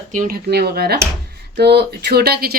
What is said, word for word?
करती हूँ ढकने वगैरह। तो छोटा किचन